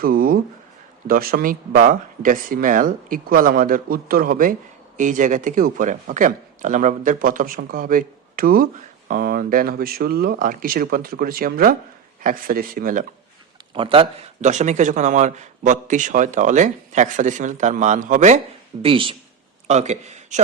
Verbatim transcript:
Two দশমিক বা decimal equal আমাদের উত্তর হবে এই জায়গা থেকে উপরে। ওকে, তাহলে আমাদের প্রথম সংখ্যা হবে টু, দেন হবে ষোলো, আর কিসে রূপান্তর করেছি আমরা? হেক্সাডেসিমেলে। অর্থাৎ দশমিকে যখন আমার বত্রিশ হয় তাহলে হেক্সাডেসিমেলে তার মান হবে বিশ। ওকে।